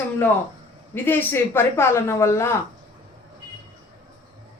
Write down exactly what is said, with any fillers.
విదేశీ పరిపాలన వల్ల